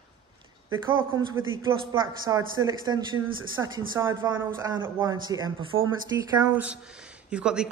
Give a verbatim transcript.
The car comes with the gloss black side sill extensions, satin side vinyls and Y M C M performance decals. You've got the